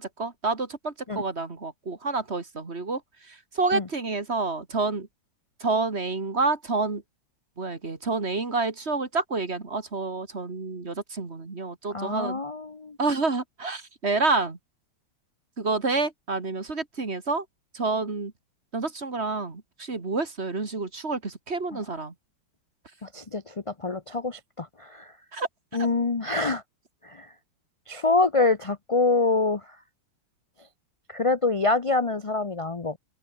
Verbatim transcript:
번째 거? 나도 첫 번째 응. 거가 나은 것 같고 하나 더 있어. 그리고 소개팅에서 전, 전 애인과 전 뭐야 이게 전 애인과의 추억을 짰고 얘기하는 거. 아, 저 전 여자친구는요 어쩌저 하는 아, 애랑 그거 대 아니면 소개팅에서 전 남자친구랑 혹시 뭐 했어요? 이런 식으로 추억을 계속 캐묻는 사람. 와, 진짜 둘 다 발로 차고 싶다. 음, 추억을 자꾸 그래도 이야기하는 사람이 나은 것